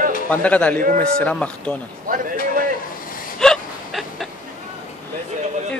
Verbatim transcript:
Πάντα καταλήγουμε σε ένα μαχτώνα.